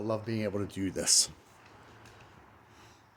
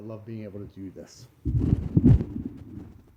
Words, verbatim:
I love being able to do this.